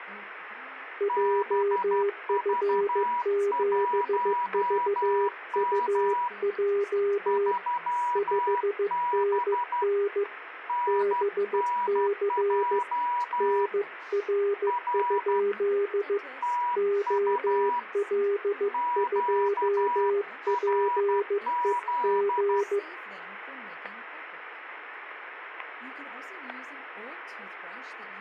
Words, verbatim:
You can also use an old toothbrush that